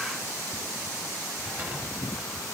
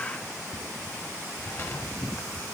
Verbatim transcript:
(no speech)